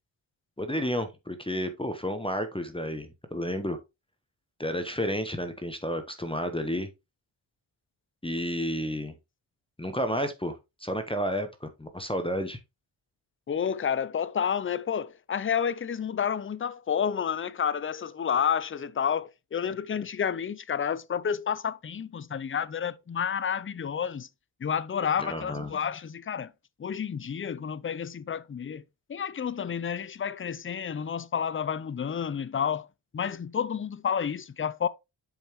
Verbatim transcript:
Poderiam, porque, pô, foi um marco isso daí. Eu lembro. Era diferente, né, do que a gente estava acostumado ali. E nunca mais, pô. Só naquela época. Mó saudade. Pô, cara, total, né? Pô, a real é que eles mudaram muito a fórmula, né, cara, dessas bolachas e tal. Eu lembro que antigamente, cara, os próprios passatempos, tá ligado? Eram maravilhosos. Eu adorava aquelas Aham. bolachas. E, cara, hoje em dia, quando eu pego assim pra comer, tem aquilo também, né? A gente vai crescendo, o nosso paladar vai mudando e tal. Mas todo mundo fala isso, que a fórmula